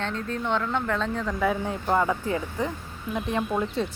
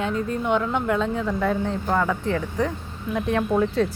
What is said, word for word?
ഞാനിതിൽ നിന്ന് ഒരെണ്ണം വിളഞ്ഞതുണ്ടായിരുന്നു, ഇപ്പോൾ അടത്തിയെടുത്ത് എന്നിട്ട് ഞാൻ പൊളിച്ച് വെച്ച്